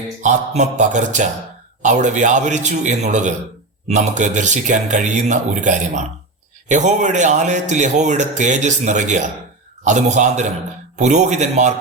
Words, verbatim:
ആത്മപകർച്ച അവിടെ വ്യാപരിച്ചു എന്നുള്ളത് നമുക്ക് ദർശിക്കാൻ കഴിയുന്ന ഒരു കാര്യമാണ്. യഹോവയുടെ ആലയത്തിൽ യഹോവയുടെ തേജസ് നിറയുക, അത് മുഖാന്തരം പുരോഹിതന്മാർ